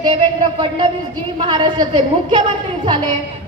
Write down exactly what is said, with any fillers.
देवेंद्र फडणवीस जी महाराष्ट्राचे मुख्यमंत्री झाले